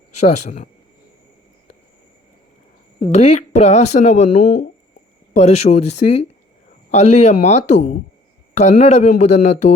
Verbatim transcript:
ಶಾಸನ. ಗ್ರೀಕ್ ಪ್ರಹಸನವನ್ನು ಪರಿಶೋಧಿಸಿ ಅಲ್ಲಿಯ ಮಾತು ಕನ್ನಡವೆಂಬುದನ್ನು ತೋ